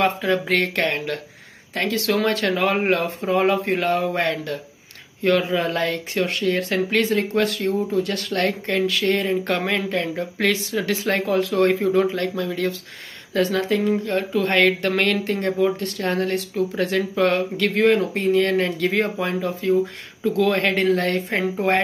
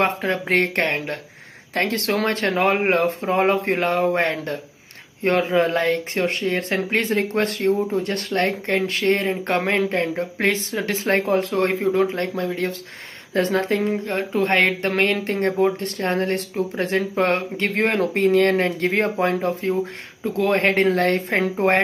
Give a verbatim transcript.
after a break, and thank you so much and all uh, for all of your love and uh, your uh, likes, your shares, and please request you to just like and share and comment, and uh, please uh, dislike also if you don't like my videos. There's nothing uh, to hide. The main thing about this channel is to present, uh, give you an opinion and give you a point of view to go ahead in life and to add